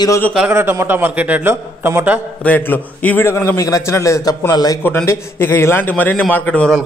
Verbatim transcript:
ఈరోజు Kalakada tomato market యార్డ్లో tomato రేట్లు. ఈ వీడియో కనుక మీకు నచ్చినట్లయితే తప్పకుండా లైక్ కొట్టండి. ఇక ఇలాంటి మరిన్ని మార్కెట్ వివరాలు